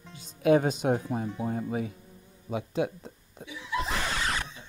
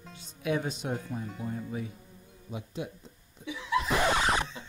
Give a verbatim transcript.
just ever so flamboyantly, like that. that, that.